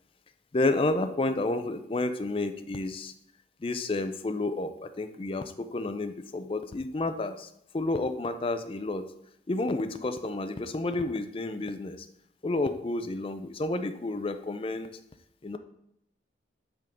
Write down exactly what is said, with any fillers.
Then another point I want, wanted to make is this um, follow up. I think we have spoken on it before, but it matters. Follow up matters a lot. Even with customers, if you're somebody who is doing business, follow up goes a long way. Somebody could recommend, you know,